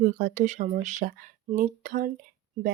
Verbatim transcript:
ব্যক্তিগত সমস্যা নির্ধন